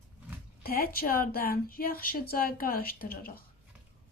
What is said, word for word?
Təkrardan yaxşıca qarışdırırıq.